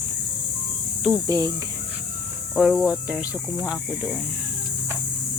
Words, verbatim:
tubig or water. So kumuha ako doon.